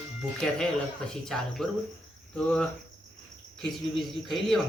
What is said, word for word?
ભૂખ્યા થાય એટલે પછી ચાલે બરાબર. તો ખીચડી બીજડી ખાઈ લ્યો.